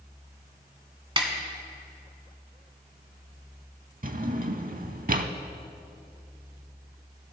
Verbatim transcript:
(no speech)